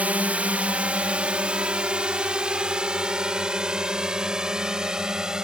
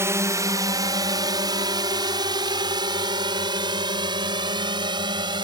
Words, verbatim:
(no speech)